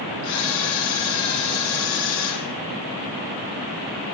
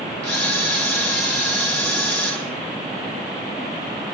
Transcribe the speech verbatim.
(no speech)